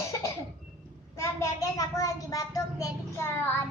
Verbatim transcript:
Nah, biar guys, aku lagi batuk, jadi kalau ada